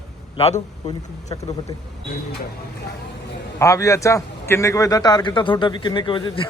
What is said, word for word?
ਲਾ ਦੋ ਕੋਈ ਨਹੀਂ, ਚੱਕ ਦੋ ਫੱਟੇ। ਹਾਂ ਵੀ ਅੱਛਾ, ਕਿੰਨੇ ਕੁ ਵਜੇ ਦਾ ਟਾਰਗੇਟ ਆ ਤੁਹਾਡਾ ਵੀ? ਕਿੰਨੇ ਕੁ ਵਜੇ